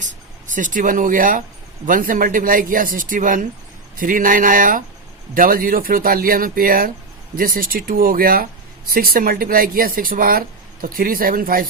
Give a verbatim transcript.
sixty one हो गया, one से मल्टीप्लाई किया सिक्सटी वन, थ्री नाइन आया, डबल जीरो फिर उतार लिया मैं पेयर, ये सिक्सटी टू हो गया, सिक्स से मल्टीप्लाई किया सिक्स बार तो थ्री सेवन फाइव